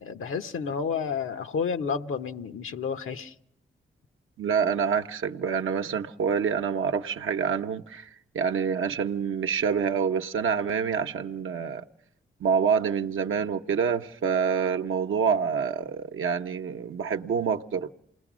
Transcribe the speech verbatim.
بحس ان هو اخويا اللي اكبر مني، مش اللي هو خالي. لا انا عكسك بقى، انا مثلا خوالي انا ما اعرفش حاجه عنهم، يعني عشان مش شبه أوي، بس انا عمامي عشان آه، مع بعض من زمان وكده، فالموضوع آه، يعني بحبهم اكتر.